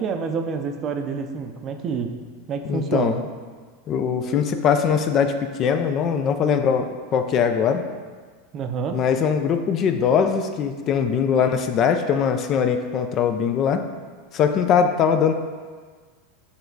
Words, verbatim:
que é mais ou menos a história dele assim? Como é que, como é que funciona? Então, o filme se passa numa cidade pequena, não, não vou lembrar qual que é agora, Aham. mas é um grupo de idosos que, que tem um bingo lá na cidade, tem uma senhorinha que controla o bingo lá, só que não tá, tava dando